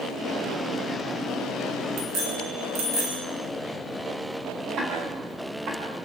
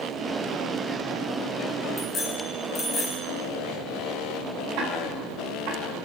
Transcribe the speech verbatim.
(no speech)